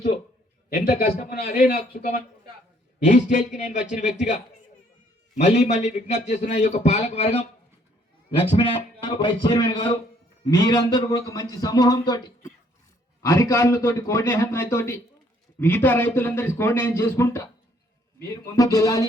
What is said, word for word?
ఎంత కష్టమన్నా అదే నాకు సుఖం అనుకుంటా ఈ స్టేజ్ కి నేను వచ్చిన వ్యక్తిగా మళ్ళీ మళ్ళీ విజ్ఞప్తి చేస్తున్న ఈ యొక్క పాలక వర్గం లక్ష్మీనారాయణ గారు వైస్ చైర్మన్ గారు మీరందరూ కూడా ఒక మంచి సమూహంతో అధికారులతోటి కోఆర్డినేషన్ తోటి మిగతా రైతులందరి కోఆర్డినేషన్ చేసుకుంటా మీరు ముందుకు వెళ్ళాలి.